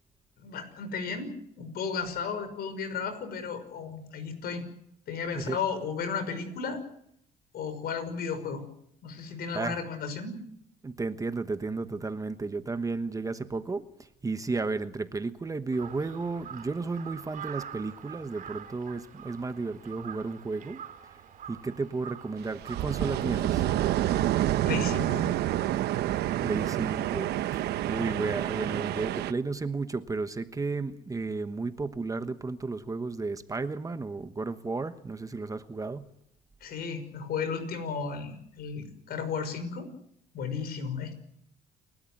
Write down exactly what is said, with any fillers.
Bastante bien, un poco cansado después de un día de trabajo, pero oh, ahí estoy. Tenía pensado o ver una película o jugar algún videojuego. No sé si tiene alguna Ah, recomendación. te entiendo, te entiendo totalmente. Yo también llegué hace poco y sí, a ver, entre película y videojuego, yo no soy muy fan de las películas, de pronto es, es más divertido jugar un juego. ¿Y qué te puedo recomendar? ¿Qué consola tienes? Play cinco. Play cinco. Uy, wea, bueno, de, de Play no sé mucho, pero sé que eh, muy popular de pronto los juegos de Spider-Man o God of War, no sé si los has jugado. Sí, me jugué el último, el, el God of War cinco. Buenísimo, ¿eh?